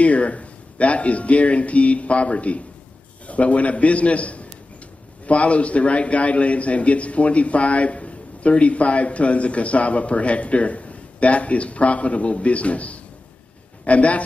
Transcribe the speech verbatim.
year, that is guaranteed poverty. But when a business follows the right guidelines and gets twenty-five, thirty-five tons of cassava per hectare, that is profitable business. And that's